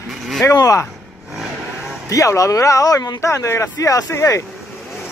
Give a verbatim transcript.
¿Eh, cómo va? Diablo, adorado hoy montando, desgraciado, así, eh.